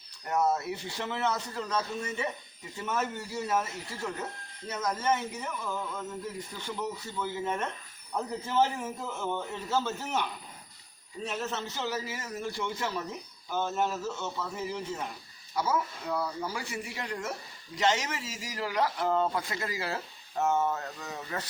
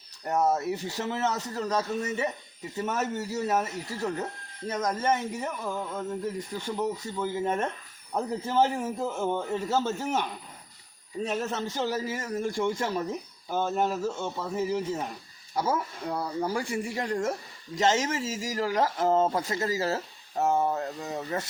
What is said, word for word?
ഈ fish amino acid ഉണ്ടാക്കുന്നതിൻ്റെ കൃത്യമായ video ഞാൻ ഇട്ടിട്ടുണ്ട്. ഇനി അതല്ല എങ്കിലും നിങ്ങൾക്ക് ഡിസ്ക്രിപ്ഷൻ ബോക്സിൽ പോയി കഴിഞ്ഞാൽ അത് കൃത്യമായിട്ട് നിങ്ങൾക്ക് എടുക്കാൻ പറ്റുന്നതാണ്. ഇനി നല്ല സംശയമുണ്ടെങ്കിൽ നിങ്ങൾ ചോദിച്ചാൽ മതി, ഞാനത് പറഞ്ഞു തരികയും ചെയ്യുന്നതാണ്. അപ്പോൾ നമ്മൾ ചിന്തിക്കേണ്ടത് ജൈവ രീതിയിലുള്ള പച്ചക്കറികൾ വിഷ